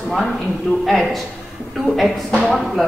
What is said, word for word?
one into h, two x naught plus